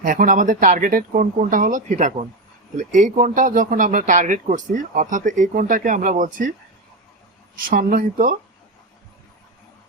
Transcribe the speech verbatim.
এখন আমাদের টার্গেটেড কোণ কোনটা হলো থিটা কোণ। তাহলে এই কোণটা যখন আমরা টার্গেট করছি অর্থাৎ এই কোণটাকে আমরা বলছি সন্নিহিত